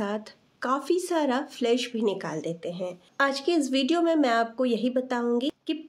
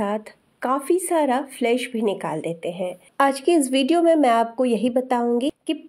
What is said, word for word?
साथ काफ़ी सारा फ्लैश भी निकाल देते हैं। आज की इस वीडियो में मैं आपको यही बताऊंगी कि